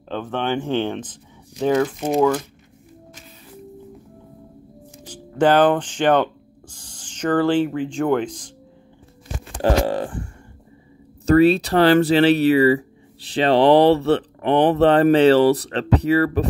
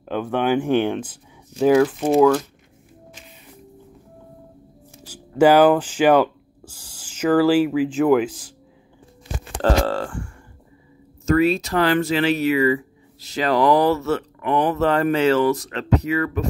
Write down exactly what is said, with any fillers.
of thine hands. Therefore thou shalt surely rejoice. Uh, three times in a year shall all the all thy males appear before